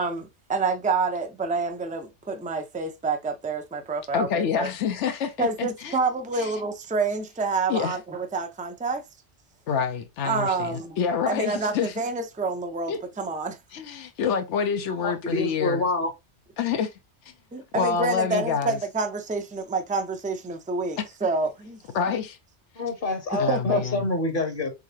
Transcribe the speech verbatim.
Um, and I've got it, but I am going to put my face back up there as my profile. Okay, yeah. Because it's probably a little strange to have yeah. on there without context. Right, I understand. Um, yeah, right. I mean, I'm not the vainest girl in the world, but come on. You're like, what is your word for the year? Well, I mean, well, granted, that has been the conversation of my conversation of the week, so. Right. Real fast. I love how summer we got to go.